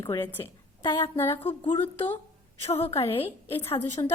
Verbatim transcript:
করেছে। তাই আপনারা খুব গুরুত্ব সহকারে এই সাজেশনটা